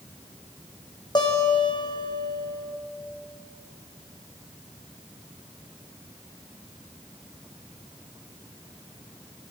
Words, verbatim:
(no speech)